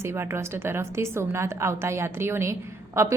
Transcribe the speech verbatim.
સેવા ટ્રસ્ટ તરફથી સોમનાથ આવતા યાત્રીઓને અપીલ